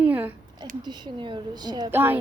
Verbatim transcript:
Düşünüyoruz. Şey yapıyoruz. Aynen.